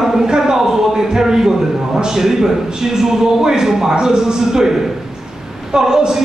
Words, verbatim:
我们看到说，那个 Terry Eagleton 哈，他写了一本新书，说为什么马克思是对的。到了二十